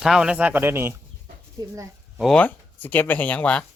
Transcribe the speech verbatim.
ข้าวในซากก็เดี๋ยวนี้ทิมเลยโอ้ยสิเก็บไปให้ยังวะ